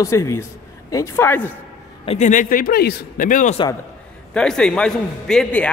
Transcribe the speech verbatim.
o serviço. A gente faz. A internet tá aí para isso, não é mesmo, moçada? Então é isso aí, mais um B D A.